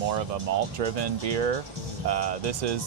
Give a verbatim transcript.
More of a malt-driven beer. Uh, this is